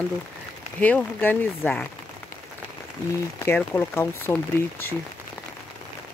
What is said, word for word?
reorganizar e quero colocar um sombrite